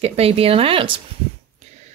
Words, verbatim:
get baby in and out.